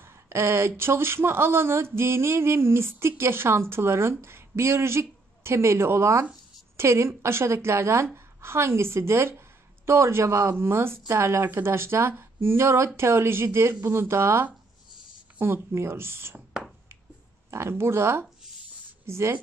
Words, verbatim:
Ee, çalışma alanı dini ve mistik yaşantıların biyolojik temeli olan terim aşağıdakilerden hangisidir? Doğru cevabımız değerli arkadaşlar nöroteolojidir. Bunu da unutmuyoruz. Yani burada bize